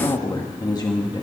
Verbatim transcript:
Probably in his younger days.